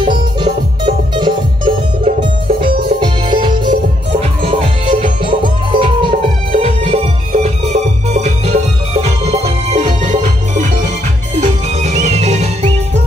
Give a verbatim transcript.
(no speech)